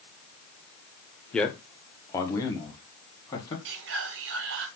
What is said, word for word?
Yet, I win. I think.